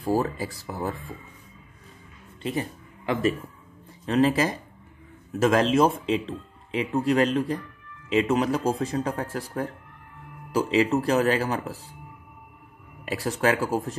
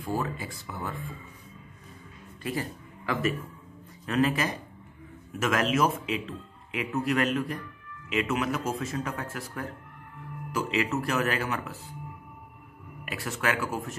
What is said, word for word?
Four x power four. ठीक है, अब देखो इन्होंने क्या है, the value of A to, A to की वैल्यू क्या, ए टू मतलब कोफिशिएंट ऑफ एक्स स्क्वायर, तो ए टू क्या हो जाएगा हमारे पास, एक्स स्क्वायर का कोफिशिएंट